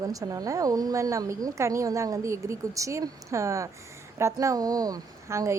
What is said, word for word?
சொன்னோன்னே உண்மைன்னு நம்பிக்கின்னு கனி வந்து அங்கேருந்து எகிரி குச்சி ரத்னாவும் அங்கே